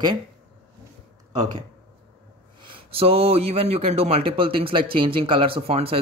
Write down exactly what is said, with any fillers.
Okay. Okay. So even you can do multiple things like changing colors of font size.